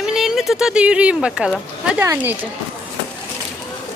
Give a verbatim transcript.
Elini tut, hadi yürüyün bakalım. Hadi anneciğim.